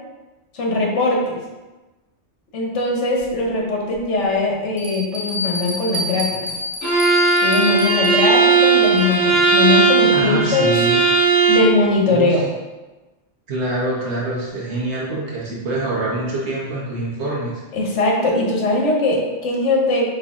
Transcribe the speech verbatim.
son reportes. Entonces los reportes ya eh, pues los mandan con las gráficas. Ellos mandan las gráficas, mandan como clips del monitoreo. Claro, claro, es es genial porque así puedes ahorrar mucho tiempo en tus informes. Exacto, y tú sabes lo que, que en Geotech